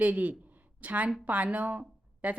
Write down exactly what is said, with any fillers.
फुटलेली छान पानं, त्याचा